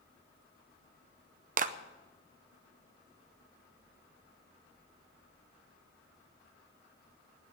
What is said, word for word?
(no speech)